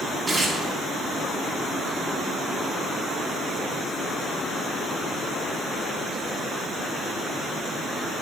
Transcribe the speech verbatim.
(no speech)